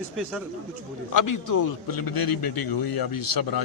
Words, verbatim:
इस पे सर कुछ बोलिए। अभी तो प्रिलिमिनरी मीटिंग हुई, अभी सब